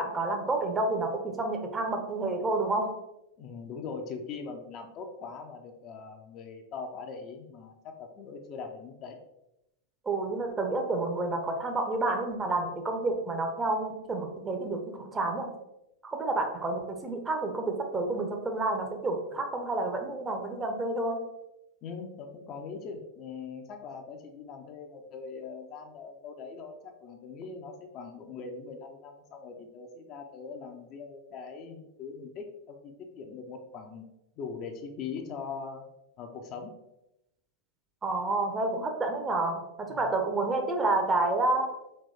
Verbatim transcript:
có làm tốt đến đâu thì nó cũng chỉ trong những cái thang bậc như thế thôi, đúng không? Ừ, đúng rồi, trừ khi mà mình làm tốt quá và được uh, người to quá để ý, mà chắc là cũng chưa đạt đến mức đấy. Ừ, nhưng mà tớ nghĩ là kiểu một người mà có tham vọng như bạn ấy, mà làm cái công việc mà nó theo chuẩn mực như thế thì được thì cũng chán rồi. Không biết là bạn có những cái suy nghĩ khác về công việc sắp tới của mình trong tương lai nó sẽ kiểu khác không, hay là vẫn như này, vẫn đi làm thuê thôi? Ừ, tớ cũng có nghĩ chứ. Ừ, chắc là tớ chỉ đi làm thuê một thời ờ, gian đâu, đâu đấy thôi. Chắc là tớ nghĩ nó sẽ khoảng độ mười đến mười lăm năm, xong rồi thì tớ sẽ ra tớ làm riêng những cái thứ mình thích, sau khi tiết kiệm được một khoản đủ để chi phí cho ờ, cuộc sống. Ồ, nghe cũng hấp dẫn đấy nhở. Nói chung là tớ cũng muốn nghe tiếp là cái